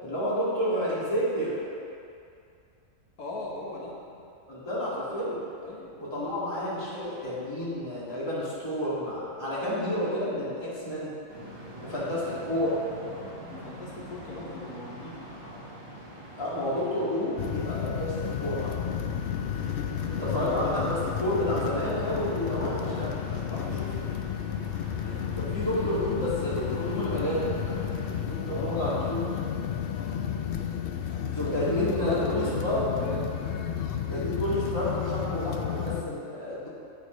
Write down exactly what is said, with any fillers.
اللي هو دكتور هيكذب كده. اه هو ده. اتدلع في الفيلم وطلعوا معايا مش فاكر كان مين تقريبا ستور على كام هيرو كده من الاكس مان وفانتاستيك فور. فانتاستيك فور كده اه ما هو دكتور دوم فانتاستيك فور. اتفرجت على فانتاستيك فور بتاع زمان كان في دكتور دوم بس دكتور دوم ثلاثة دكتور موضع تأمين كل إصدار تأمين كل إصدار